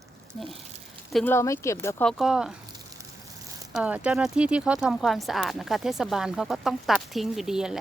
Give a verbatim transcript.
นี่ถึงเราไม่เก็บเดี๋ยวเขาก็เอ่อเจ้าหน้าที่ที่เขาทำความสะอาดนะคะเทศบาลเขาก็ต้องตัดทิ้งอยู่ดีแหละ